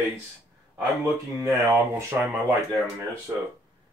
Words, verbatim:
I'm looking now, I'm going to shine my light down in there, so